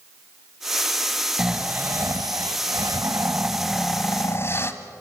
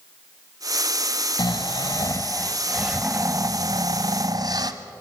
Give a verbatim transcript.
(no speech)